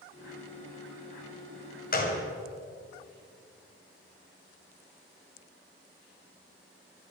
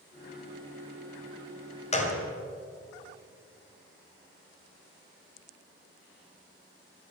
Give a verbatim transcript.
(no speech)